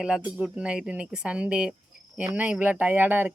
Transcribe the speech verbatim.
எல்லாத்துக்கும் good night. இன்றைக்கி Sunday. என்ன இவ்வளோ டயர்டாக இருக்குது